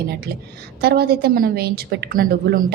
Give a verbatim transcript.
అయినట్లే. తర్వాత అయితే మనం వేయించి పెట్టుకున్న నువ్వులు ఉంటాయి